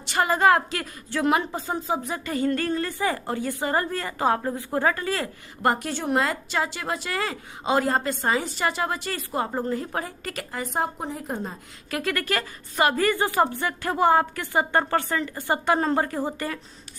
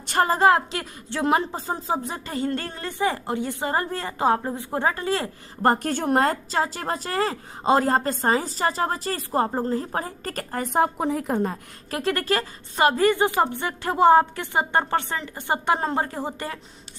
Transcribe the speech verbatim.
अच्छा लगा, आपकी जो मनपसंद सब्जेक्ट है हिंदी इंग्लिश है और ये सरल भी है, तो आप लोग इसको रट लिए। बाकी जो मैथ चाचे बचे हैं और यहाँ पे साइंस चाचा बचे, इसको आप लोग नहीं पढ़े, ठीक है। ऐसा आपको नहीं करना है, क्योंकि देखिए सभी जो सब्जेक्ट है वो आपके सत्तर परसेंट सत्तर नंबर के होते हैं,